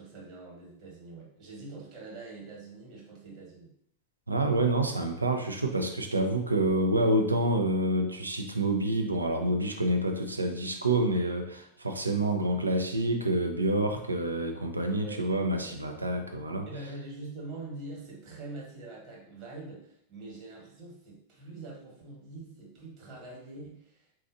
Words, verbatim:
Ça vient des États-Unis, ouais. J'hésite entre Canada et États-Unis, mais je crois que c'est États-Unis. Ah ouais, non, ça me parle, je suis chaud parce que je t'avoue que, ouais, autant euh, tu cites Moby, bon, alors Moby, je connais pas toute sa disco, mais euh, forcément, grand classique, euh, Björk euh, et compagnie, tu vois, Massive Attack, euh, voilà. Eh ben, j'allais justement le dire, c'est très Massive Attack vibe, mais j'ai l'impression que c'est plus approfondi, c'est plus travaillé.